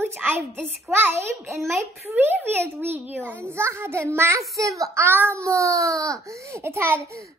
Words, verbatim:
which I've described in my previous video. Hanzo had a massive armor. It had